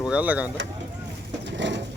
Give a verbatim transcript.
बघायला कांदा